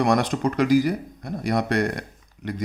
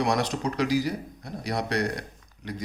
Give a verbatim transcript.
minus two put कर दीजिए, है ना, यहाँ पे